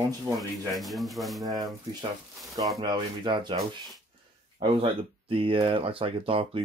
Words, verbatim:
I wanted one of these engines when um, we used to have garden railway in my dad's house. I always like the the uh, like like a dark blue